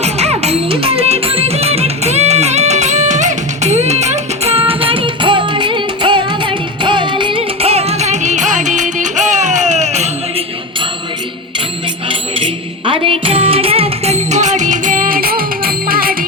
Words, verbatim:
அதை காண கண்பாடி வேணும் அம்மாடி